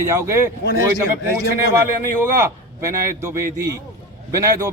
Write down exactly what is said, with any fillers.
जाओगे, कोई तुम्हें पूछने वाले नहीं होगा। विनय द्विवेदी, विनय